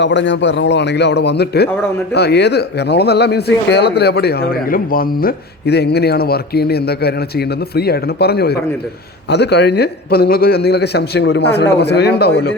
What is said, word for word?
അവിടെ ഞാൻ ഇപ്പോൾ എറണാകുളം ആണെങ്കിലും അവിടെ വന്നിട്ട് അവിടെ വന്നിട്ട് ഏത് എറണാകുളം എന്നല്ല മീൻസ് കേരളത്തിൽ എവിടെയാണെങ്കിലും വന്ന് ഇത് എങ്ങനെയാണ് വർക്ക് ചെയ്യേണ്ടത് എന്തൊക്കെ കാര്യമാണ് ചെയ്യേണ്ടതെന്ന് ഫ്രീ ആയിട്ടാണ് പറഞ്ഞു തരും. അത് കഴിഞ്ഞ് ഇപ്പോൾ നിങ്ങൾക്ക് എന്തെങ്കിലുമൊക്കെ സംശയങ്ങൾ ഒരു മാസം രണ്ട് മാസം കഴിഞ്ഞ് ഉണ്ടാവുമല്ലോ,